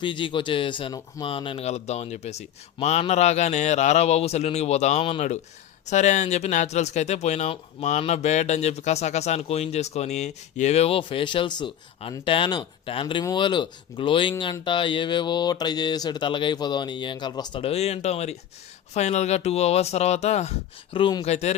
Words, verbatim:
పీజీకి వచ్చేసాను మా అన్నని కలుద్దామని చెప్పేసి. మా అన్న రాగానే రారా బాబు సెలూన్కి పోదామన్నాడు. సరే అని చెప్పి న్యాచురల్స్కి అయితే పోయినాం. మా అన్న బెడ్ అని చెప్పి కసా కసా అని కోయిన్ చేసుకొని ఏవేవో ఫేషియల్స్, అన్టాన్, ట్యాన్ రిమూవల్, గ్లోయింగ్ అంట ఏవేవో ట్రై చేసాడు తెల్లగైపోదామని. ఏం కలర్ వస్తాడో ఏంటో మరి. ఫైనల్గా టూ అవర్స్ తర్వాత రూమ్కి అయితే